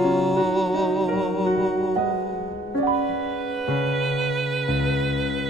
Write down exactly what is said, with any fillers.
(no speech)